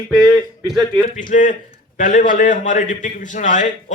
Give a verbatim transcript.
पे पिछले तेरह पिछले पहले वाले हमारे डिप्टी कमिश्नर आए